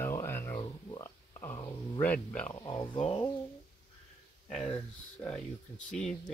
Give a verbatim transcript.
and a, a red bell, although as uh, you can see